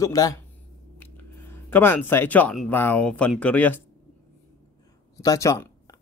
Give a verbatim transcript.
dụng đây. Các bạn sẽ chọn vào phần Create. Chúng ta chọn